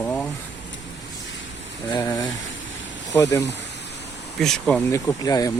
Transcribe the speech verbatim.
О, е, ходимо пішком, не купляємо